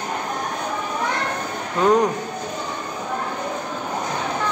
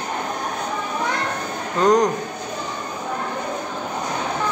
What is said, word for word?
हम्म